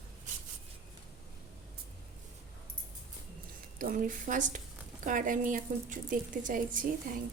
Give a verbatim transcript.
তো আমি first card আমি এখন দেখতে চাইছি। থ্যাংক